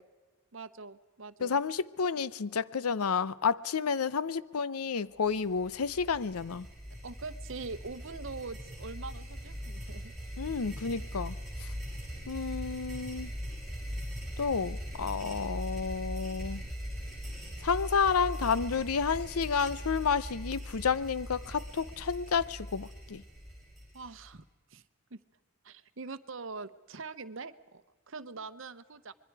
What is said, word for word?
맞아, 그 맞아. 삼십 분이 진짜 크잖아. 아침에는 삼십 분이 거의 뭐 세 시간이잖아. 어, 그치. 오 분도 얼마나 소중한데. 음, 그니까. 음, 또, 어, 상사랑 단둘이 한 시간 술 마시기, 부장님과 카톡 천자 주고받기. 와, 이것도 최악인데? 어, 그래도 나는 후자.